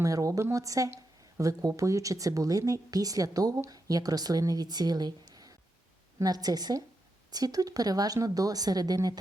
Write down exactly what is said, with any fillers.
Ми робимо це, викопуючи цибулини після того, як рослини відцвіли. Нарциси цвітуть переважно до середини